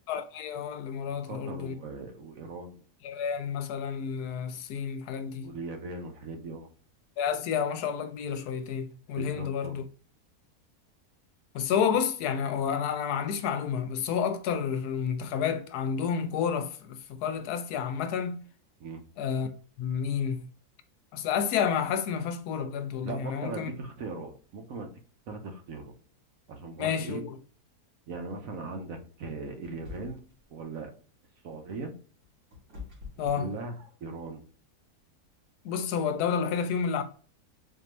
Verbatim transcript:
السعودية اه الإمارات قطر و- الأردن وإيران اليابان مثلا، الصين الحاجات دي. واليابان والحاجات دي اه. آسيا ما شاء الله كبيرة شويتين، والهند بالظبط اه. برضو. بس هو بص يعني، هو أنا أنا ما عنديش معلومة، بس هو أكتر المنتخبات عندهم كورة في في قارة آسيا عامة. مم. آه مين؟ أصل آسيا ما حاسس إن ما فيهاش كورة بجد والله، لا يعني ممكن ممكن. أديك اختيارات، ممكن أديك ثلاث اختيارات عشان برضو ماشي. إيه. يعني مثلا عندك آه، اليابان، ولا السعودية، اه، ولا إيران. بص هو الدولة الوحيدة فيهم اللي عندها